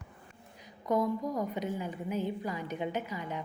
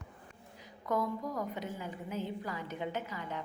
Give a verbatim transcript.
combo ഓഫറിൽ നൽകുന്ന ഈ പ്ലാന്റുകളുടെ കാലാവധി